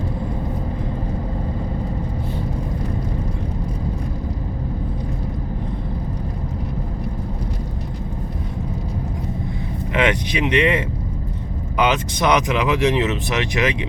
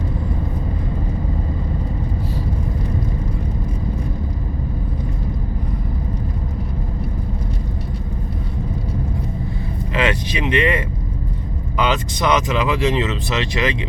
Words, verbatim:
Evet, şimdi artık sağ tarafa dönüyorum. Sarıçay'a